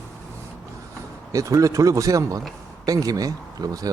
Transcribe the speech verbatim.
예, 돌려, 돌려보세요, 한번. 뺀 김에. 돌려보세요.